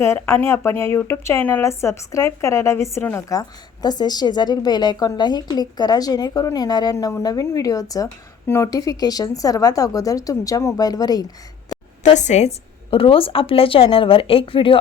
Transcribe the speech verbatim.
आणि आपण या यूट्यूब चॅनलला सबस्क्राईब करायला विसरू नका। तसेच शेजारील बेल आयकॉनलाही क्लिक करा, जेणेकरून येणाऱ्या नवनवीन व्हिडिओचं नोटिफिकेशन सर्वात अगोदर तुमच्या मोबाईलवर येईल। तसेच रोज आपल्या चॅनलवर एक व्हिडिओ